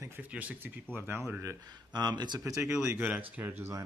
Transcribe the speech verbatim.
think fifty or sixty people have downloaded it. Um, it's a particularly good Xcarriage design.